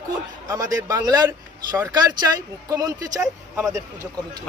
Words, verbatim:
আমাদের বাংলার সরকার চাই, মুখ্যমন্ত্রী চাই, আমাদের পুজো কমিটি